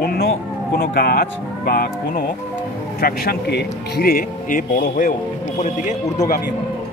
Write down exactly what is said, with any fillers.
অন্য কোনো গাছ বা কোনো ট্রাকশনকে ঘিরে এ বড় হয়ে উপরের দিকে ঊর্ধ্বগামী হয়।